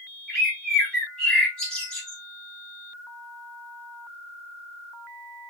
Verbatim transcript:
(no speech)